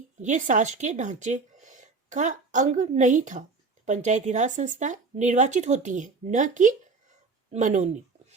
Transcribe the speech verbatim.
ये शासकीय ढांचे का अंग नहीं था। पंचायती राज संस्थाएं निर्वाचित होती हैं, न कि मनोनीत।